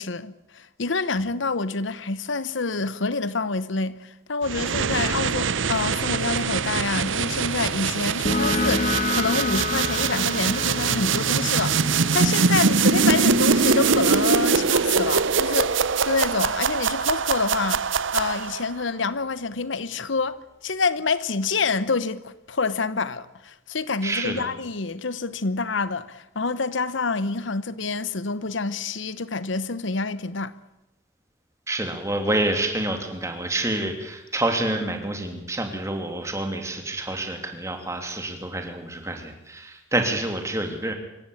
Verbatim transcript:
是一个人两千刀，我觉得还算是合理的范围之内。但我觉得现在澳洲呃生活压力好大呀，就是现在以前去超市可能五十块钱、一百块钱就可以买很多东西了，但现在你随便买点东西都可能气死了，就是是那种。而且你去 Costco 的话，呃，以前可能两百块钱可以买一车，现在你买几件都已经破了三百了。所以感觉这个压是的，力就是挺大的，然后再加上银行这边始终不降息，就感觉生存压力挺大。是的，我我也深有同感。我去超市买东西，像比如说我我说我每次去超市可能要花四十多块钱、五十块钱，但其实我只有一个人，